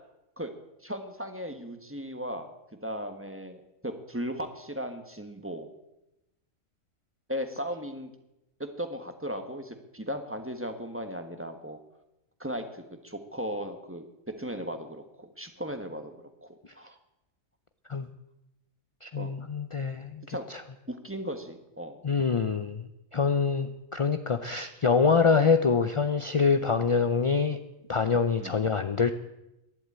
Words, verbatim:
그 현상의 유지와 그다음에 그 불확실한 진보의 싸움이었던 것 같더라고. 이제 비단 반지의제왕뿐만이 아니라 뭐 크나이트 그 조커 그 배트맨을 봐도 그렇고 슈퍼맨을 봐도 그렇고 어 그렇긴 한데, 이게 참 참, 웃긴 거지. 어, 음, 현, 그러니까, 영화라 해도 현실 반영이, 반영이 음, 전혀 안 될